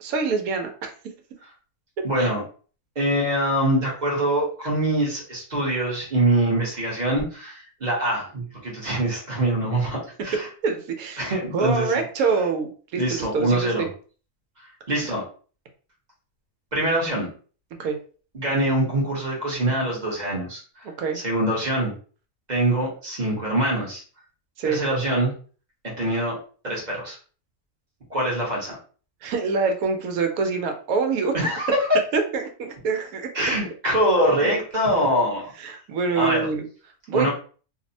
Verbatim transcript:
Soy lesbiana. Bueno, eh, um, de acuerdo con mis estudios y mi investigación, la A, porque tú tienes también una mamá. Sí. Entonces, correcto. Listo, uno cero. Listo. Primera opción. Ok. Gané un concurso de cocina a los doce años. Ok. Segunda opción. Tengo cinco hermanos. Sí. Tercera opción. He tenido tres perros. ¿Cuál es la falsa? La del concurso de cocina, obvio. Correcto. Bueno, a ver, bueno. Uno,